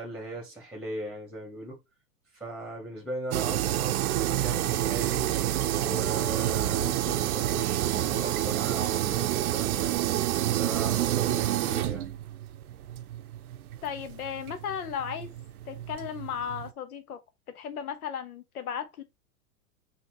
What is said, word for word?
اللي هي الساحلية يعني زي ما بيقولوا. فبالنسبة لي إن أنا أقضي وقت جامد طيب آه، مثلا لو عايز تتكلم مع صديقك بتحب مثلا تبعت